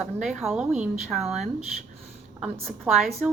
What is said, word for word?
seven day Halloween challenge. Um, supplies you'll